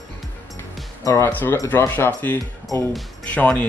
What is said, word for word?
Alright, so we've got the drive shaft here, all shiny